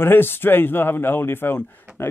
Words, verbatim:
But it is strange not having to hold your phone. Now,